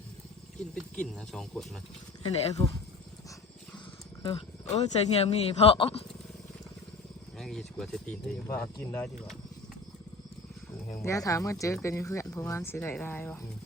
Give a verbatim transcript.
กินเป็นกลิ่นนะสองขวดนะอันไหนพวกโอ้ใจเงียบมีพร้อมนั่งกินกว่าจะตีนตีนว่ากินได้ดีกว่าเดี๋ยวถามมาเจอกันอยู่เพื่อนประมาณสิได้ได้วะ